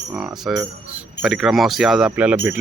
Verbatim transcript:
असं परिक्रमावासी आज आपल्याला भेटले.